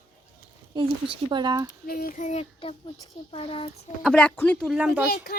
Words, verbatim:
এই যে পুচকি পাড়া, এখানে একটা পুচকি পাড়া আছে। আবার এক্ষুনি তুললাম দশ